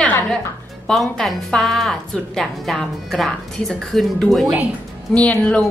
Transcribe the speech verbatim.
กันด้วยป้องกันฝ้าจุดด่างดำกระที่จะขึ้นด้วยแหละเนียนรู